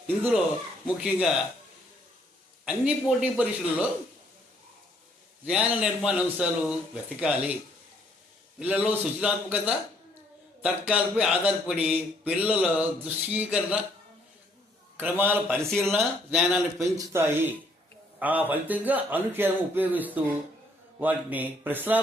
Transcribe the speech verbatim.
ఇందులో ముఖ్యంగా అన్ని పోటీ పరీక్షల్లో జ్ఞాన నిర్మాణ అంశాలు వెతకాలి. పిల్లల్లో సృజనాత్మకత, తర్కాలపై ఆధారపడి పిల్లల దృశ్యీకరణ క్రమాల పరిశీలన జ్ఞానాన్ని పెంచుతాయి. ఆ ఫలితంగా అనుక్షేమం ఉపయోగిస్తూ వాటిని ప్రశ్న